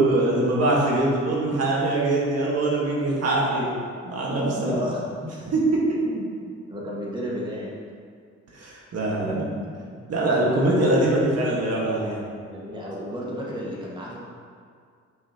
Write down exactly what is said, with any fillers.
لما بعت لي جد بقول له الحقني يا جدي يلا ولا مين يلحقني مع نفسي يا أخ. هو كان بيتضرب هناك. لا لا لا لا الكوميديا القديمة دي فعلا لا يعلى عليها. يعني وبرضه فاكر اللي كان معاه